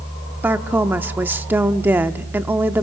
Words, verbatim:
Barcomas was stone dead, and only the